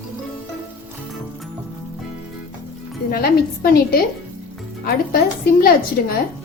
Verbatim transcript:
இது நல்லா மிக்ஸ் பண்ணிட்டு அடுப்பை சிம்ல வச்சிடுங்க.